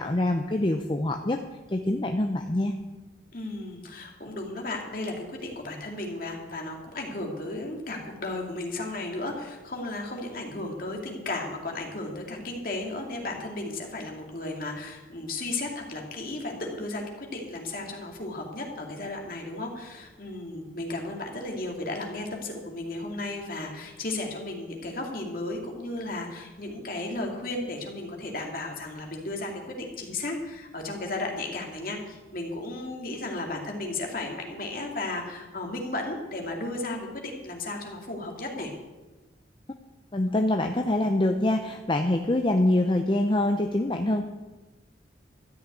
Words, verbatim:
tạo ra một cái điều phù hợp nhất cho chính bản thân bạn nha. Ừm, cũng đúng đó bạn. Đây là cái quyết định của bản thân mình và và nó cũng ảnh hưởng tới cả cuộc đời của mình sau này nữa. Không là không những ảnh hưởng tới tình cảm mà còn ảnh hưởng tới cả kinh tế nữa. Nên bản thân mình sẽ phải là một người mà ừm, suy xét thật là kỹ và tự đưa ra cái quyết định làm sao cho nó phù hợp nhất ở cái giai đoạn này, đúng không? Ừm, mình cảm ơn bạn rất là nhiều vì đã lắng nghe tâm sự của mình ngày hôm nay và chia sẻ cho mình những cái góc nhìn mới cũng như là những cái lời khuyên để cho mình có thể đảm bảo rằng là mình đưa ra cái quyết định chính xác ở trong cái giai đoạn nhạy cảm này nha. Mình cũng nghĩ rằng là bản thân mình sẽ phải mạnh mẽ và ờ, minh mẫn để mà đưa ra cái quyết định làm sao cho nó phù hợp nhất này. Mình tin là bạn có thể làm được nha. Bạn hãy cứ dành nhiều thời gian hơn cho chính bản thân